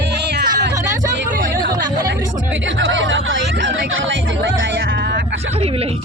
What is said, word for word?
Kami bilang